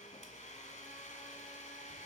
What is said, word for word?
(no speech)